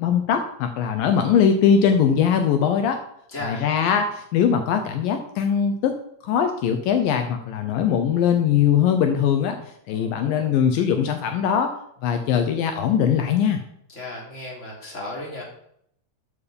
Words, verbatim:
bong tróc hoặc là nổi mẩn li ti trên vùng da vừa bôi đó. Ngoài Chà, ra á, nếu mà có cảm giác căng, tức, khó chịu kéo dài hoặc là nổi mụn lên nhiều hơn bình thường á, thì bạn nên ngừng sử dụng sản phẩm đó và chờ cho da ổn định lại nha. chà, nghe mà sợ đấy nha.